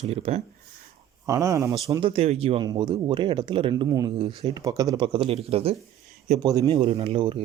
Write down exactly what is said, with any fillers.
சொல்லியிருப்பேன். ஆனால் நம்ம சொந்த தேவைக்கு வாங்கும்போது ஒரே இடத்துல ரெண்டு மூணு சைட்டு பக்கத்தில் பக்கத்தில் இருக்கிறது எப்போதுமே ஒரு நல்ல ஒரு